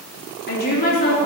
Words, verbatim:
I drew myself